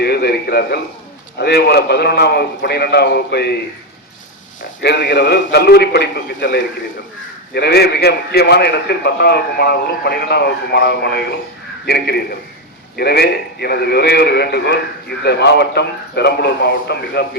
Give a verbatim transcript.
எழுத இருக்கிறார்கள். அதே போல பதினொன்றாம் வகுப்பு பன்னிரெண்டாம் வகுப்பை எழுதுகிறவர்கள் கல்லூரி படிப்புக்கு செல்ல இருக்கிறீர்கள். எனவே மிக முக்கியமான இடத்தில் பத்தாம் வகுப்பு மாணவர்களும் பன்னிரெண்டாம் வகுப்பு மாணவ மாணவிகளும் இருக்கிறீர்கள். எனவே எனது ஒரே ஒரு வேண்டுகோள், இந்த மாவட்டம் பெரம்பலூர் மாவட்டம் மிக